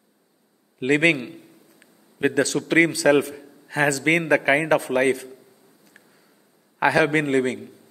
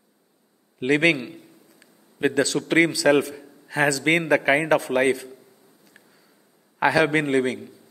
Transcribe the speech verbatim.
Living with the Supreme Self has been the kind of life I have been living.